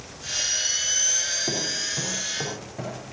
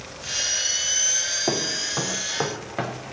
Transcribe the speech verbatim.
(no speech)